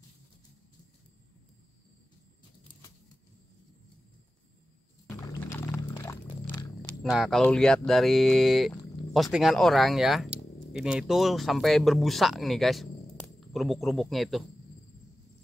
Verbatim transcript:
Nah, kalau lihat dari postingan orang ya, ini itu sampai berbusa nih guys, kerubuk-kerubuknya itu.